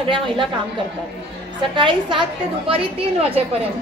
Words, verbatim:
सगळ्या महिला काम करतात, सकाळी सात ते दुपारी तीन वाजेपर्यंत.